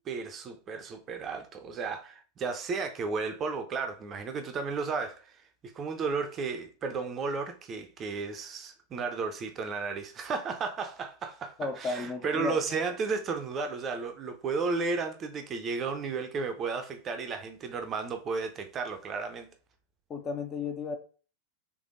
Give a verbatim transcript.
súper, súper, súper alto. O sea, ya sea que huele el polvo, claro, me imagino que tú también lo sabes. Es como un dolor que, perdón, un olor que, que es un ardorcito en la nariz. Totalmente. Pero lo No, sé antes de estornudar, o sea, lo, lo puedo oler antes de que llegue a un nivel que me pueda afectar y la gente normal no puede detectarlo, claramente. justamente yo te iba